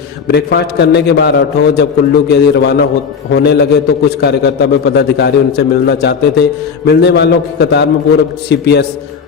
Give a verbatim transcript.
Breakfast करने के बाद राठौर जब कुल्लू के लिए रवाना हो, होने लगे तो कुछ कार्यकर्ता व पदाधिकारी उनसे मिलना चाहते थे। मिलने वालों की कतार में पूर्व सी पी एस